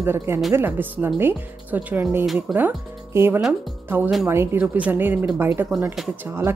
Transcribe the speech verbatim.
ధరకి అనేది లభిస్తుందండి. సో చూడండి, ఇది కూడా కేవలం థౌజండ్ వన్ ఎయిటీ రూపీస్ అండి. ఇది మీరు బయట కొన్నట్లయితే చాలా